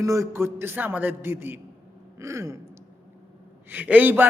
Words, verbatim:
অভিনয় করতেছে আমাদের দিদি। হুম এইবার